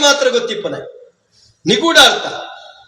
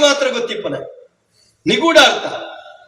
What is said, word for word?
ಮಾತ್ರ ಗೊತ್ತಿಪ್ಪನ ನಿಗೂಢ ಅರ್ಥ